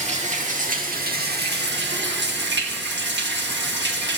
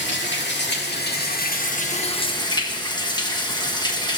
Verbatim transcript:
(no speech)